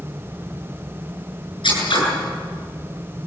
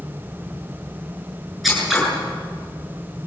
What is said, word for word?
(no speech)